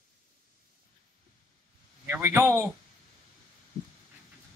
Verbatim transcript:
Here we go.